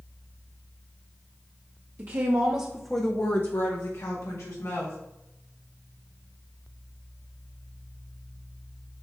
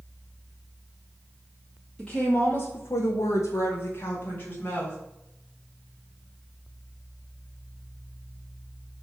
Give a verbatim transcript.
It came almost before the words were out of the cowpuncher's mouth.